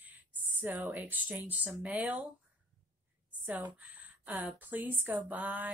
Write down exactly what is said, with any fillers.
So exchanged some mail. So uh, please go by